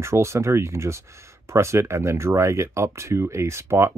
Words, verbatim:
control center. You can just press it and then drag it up to a spot